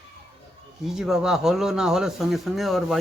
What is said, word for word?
কি যে বাবা হলো না হলো সঙ্গে সঙ্গে ওর বাড়ি